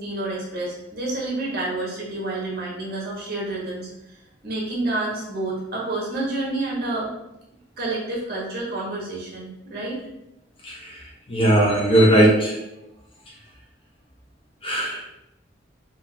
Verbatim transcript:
or express. They celebrate diversity while reminding us of shared rhythms, making dance both a personal journey and a collective cultural conversation, right? Yeah, you're right.